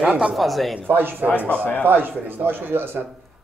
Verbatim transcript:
Já tá fazendo. Faz diferença. Faz, faz diferença. Então, acho que assim,